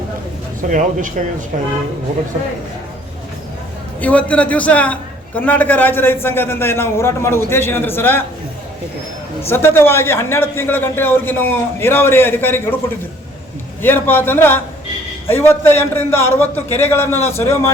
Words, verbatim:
Sir ಯಾವ ದೇಶಕ್ಕಾಗಿ ಹೋರಾಟ ಸರ್? ಇವತ್ತಿನ ದಿವಸ ಕರ್ನಾಟಕ ರಾಜ್ಯ ರೈತ ಸಂಘದಿಂದ ನಾವು ಹೋರಾಟ ಮಾಡುವ ಉದ್ದೇಶ ಏನಂದ್ರೆ ಸರ, ಸತತವಾಗಿ ಹನ್ನೆರಡು ತಿಂಗಳ ಗಂಟೆ ಅವ್ರಿಗೆ ನಾವು ನೀರಾವರಿ ಅಧಿಕಾರಿಗೆ ಗಡುವು ಕೊಟ್ಟಿದ್ವಿ. ಏನಪ್ಪ ಅಂತಂದ್ರೆ ಐವತ್ತ ಎಂಟರಿಂದ ಅರವತ್ತು ಕೆರೆಗಳನ್ನು ನಾವು ಸರ್ವೆ ಮಾಡಿ